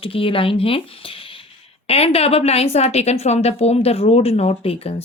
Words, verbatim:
की ये लाइन है, and the above lines are taken from the pome the road not taken.